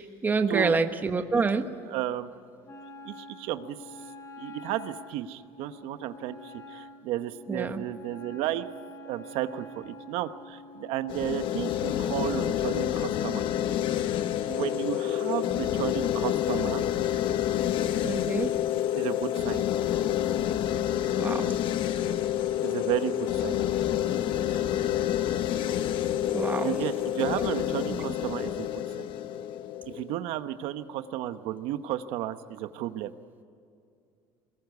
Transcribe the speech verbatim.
You're a girl So like you. But go on. um, each each of this, it it has a stage. Just what I'm trying to say. There's a, there's Yeah. a, there's a life um, cycle for it now, and there are things we call returning customer. When you have returning customer, Okay. it's a good sign. Wow. It's a very good sign. You Wow. get, if you have a returning customer, it's a good sign. If you don't have returning customers but new customers, it's a problem.